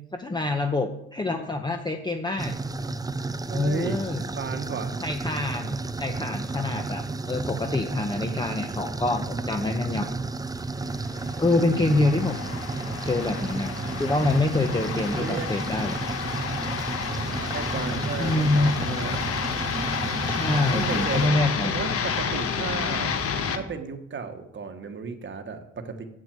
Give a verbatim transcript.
พัฒนาระบบให้เราสามารถเซฟเกมได้เออคานกว่าในคานในคานขนาดแบบเออปกติคานนาฬิกาเนี่ยสองก้อนผมจำได้แม่นยำเออเป็นเกมเดียวที่ผมเจอแบบนี้นะคือว่ามันไม่เคยเจอเกมที่แบบเซฟได้ไม่แน่ใจถ้าเป็นยุคเก่าก่อน Memory Card อะปกติ